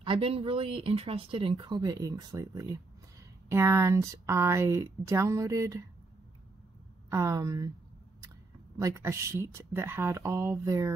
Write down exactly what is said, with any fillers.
I've been really interested in Koba inks lately, and I downloaded um, like a sheet that had all their